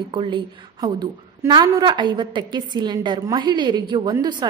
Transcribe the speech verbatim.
ಮಾಡಿಕೊಳ್ಳಿ. ಹೌದು, ನಾನ್ನೂರ ಐವತ್ತಕ್ಕೆ ಸಿಲಿಂಡರ್, ಮಹಿಳೆಯರಿಗೆ ಒಂದು ಸಾವಿರ